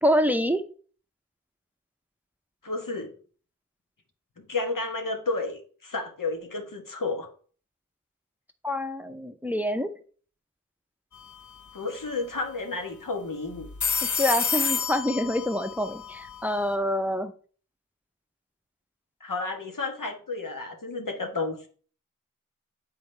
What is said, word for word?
玻璃？不是，刚刚那个对上有一个字错。窗帘？不是，窗帘哪里透明？不是啊，窗帘为什么透明？呃，好啦，你算猜对了啦，就是这个东西。